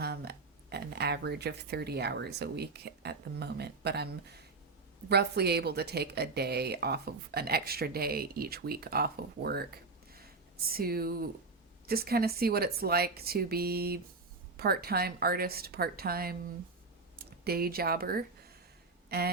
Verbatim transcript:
um, an average of thirty hours a week at the moment, but I'm roughly able to take a day off of an extra day each week off of work to just kind of see what it's like to be part-time artist, part-time day jobber.